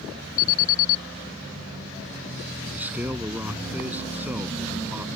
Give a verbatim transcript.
Scale the rock face itself with a pocket.